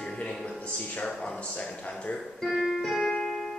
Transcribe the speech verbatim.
You're hitting with the C sharp on the second time through.